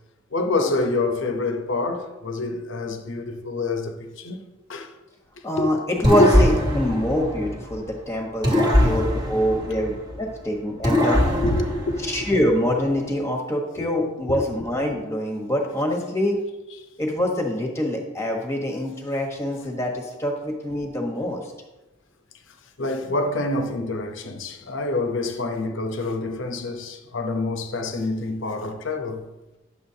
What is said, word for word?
What was uh, your favorite part? Was it as beautiful as the picture? Uh, it was even more beautiful. The temples appeared so very breathtaking, and the sheer modernity of Tokyo was mind blowing. But honestly, it was the little everyday interactions that stuck with me the most. Like what kind of interactions? I always find the cultural differences are the most fascinating part of travel.